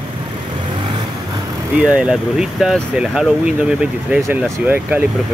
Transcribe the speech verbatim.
Día de las Brujitas, el Halloween dos mil veintitrés en la ciudad de Cali.